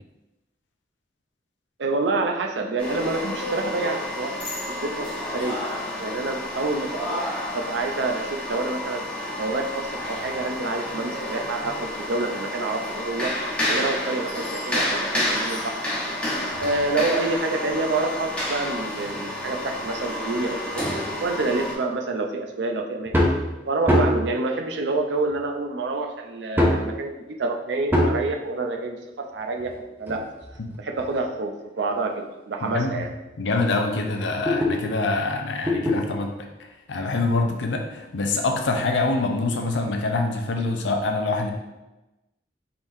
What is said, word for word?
آه، والله على حسب يعني، انا ما بحبش الصراحه اضيع وقت في الفكره السفريه. يعني انا اول ما ببقى عايز اشوف، لو انا مثلا لو رايح افصل في حاجه، انزل عايز حمام سباحه، اخد في الجوله في المكان، اعرف جوه، انا بتكلم في السفينه في المكان اللي أنا رايحه. آه، لو اي حاجه تانيه بروح اخد بقى من الحاجه بتاعتي مثلا هدومي او كده، وانزل الف بقى مثلا لو في اسواق، لو في اماكن، واروح بقى. يعني ما بحبش اللي هو جو ان انا اول ما اروح ال- المكان الجديد اروح نايم اريح، وانا أنا جاي من السفر فهريح. لا، بحب اخدها في في بعضها كده بحماسها جامد، يعني. جامد قوي كده. ده احنا كده، انا يعني كده اعتمدتك. انا بحب برضه كده. بس اكتر حاجه اول ما بنوصل مثلا مكان احنا بنسافر له، سواء انا لوحدي